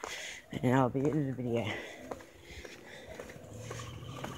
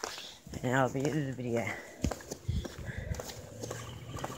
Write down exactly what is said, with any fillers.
and I'll be in the video.